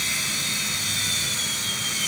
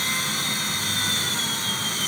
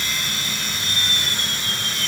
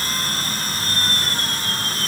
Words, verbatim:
(no speech)